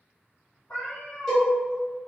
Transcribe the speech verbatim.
(no speech)